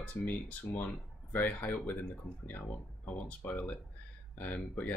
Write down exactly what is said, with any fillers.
to meet someone very high up within the company. I won't I won't spoil it, um, but yeah.